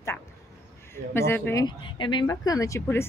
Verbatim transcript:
Tá. Mas é bem, é bem bacana, tipo, eles